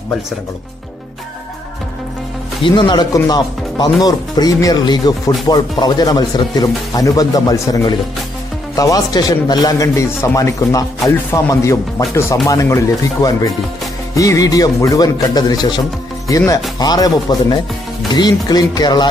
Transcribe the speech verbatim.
മത്സരങ്ങളും. ഇന്ന് നടക്കുന്ന പന്നൂർ പ്രീമിയർ ലീഗ് ഫുട്ബോൾ പ്രവചന മത്സരത്തിലും അനുബന്ധ മത്സരങ്ങളിലും തവാ സ്റ്റേഷൻ നെല്ലാങ്കണ്ടി സമ്മാനിക്കുന്ന അൽഫ മന്തിയും മറ്റു സമ്മാനങ്ങളും ലഭിക്കുവാൻ വേണ്ടി ഈ വീഡിയോ മുഴുവൻ കണ്ടതിനു ശേഷം ഇന്ന് ആറ് മുപ്പതിന് ഗ്രീൻ ക്ലീൻ കേരള